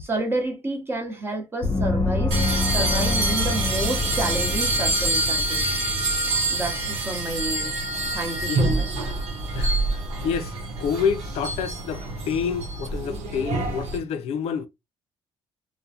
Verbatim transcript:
Solidarity can help us survive survive even the most challenging circumstances. That's it from my end. Thank you so much. Yes, COVID taught us the pain. What is the pain? What is the human